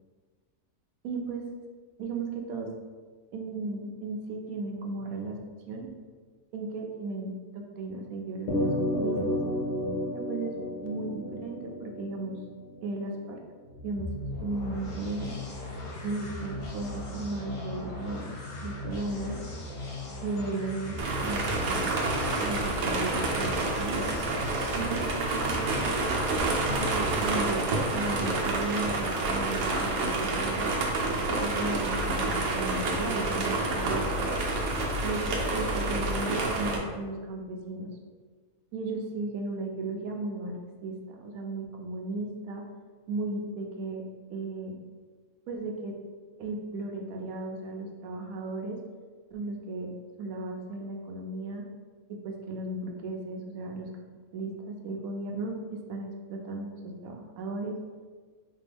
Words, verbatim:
Y pues digamos que todos en, en sí tienen como relación en que tienen doctrinas e ideologías comunistas, pero pues es muy diferente porque digamos eh, las FARC, digamos, es una guerrilla militar toda formada por mujeres de Colombia, eh, las FARC son paramilitares, entonces eh, digamos, las dictaduras militares pues no son tan legales en este país. Los, los guerrilleros son unos campesinos y ellos siguen una ideología muy marxista, o sea, muy comunista, muy de que, eh, pues de que el proletariado, o sea, los trabajadores son los que son la base de la economía y pues que los burgueses, o sea, los capitalistas y el gobierno están explotando a esos trabajadores